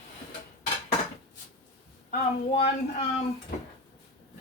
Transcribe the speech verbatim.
um, one um,